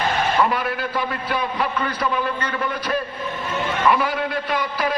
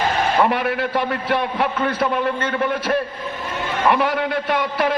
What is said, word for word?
আমার নেতা মির্জা ফখরুল ইসলাম আলমগীর বলেছে, আমার নেতা